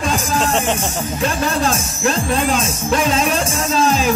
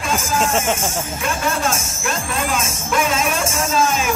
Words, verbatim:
Gắt nữa rồi, gắt nữa rồi, quay lại gắt nữa rồi.